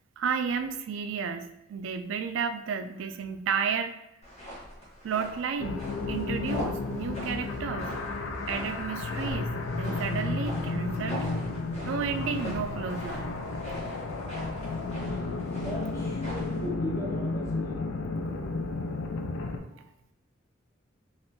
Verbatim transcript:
I am serious. They build up the, this entire plotline, introduce new characters, added mysteries, then suddenly cancelled. No ending, no closure. That's true to be done honestly.